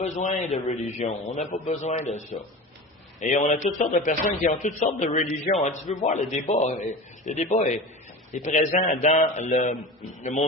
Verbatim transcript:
besoin de religion. On n'a pas besoin de ça. Et on a toutes sortes de personnes qui ont toutes sortes de religions. Tu peux voir le débat. Le débat est, est présent dans le, le monde